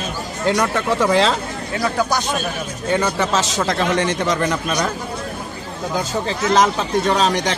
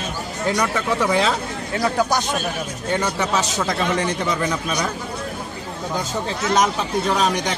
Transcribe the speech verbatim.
এই নটটা কত ভাইয়া? এই নটটা পাঁচশো টাকা। এই নটটা পাঁচশো টাকা হলে নিতে পারবেন আপনারা। দর্শক একটি লাল পাত্তি জোড়া আমি দেখ